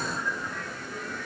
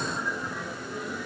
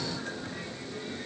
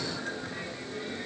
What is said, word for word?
(no speech)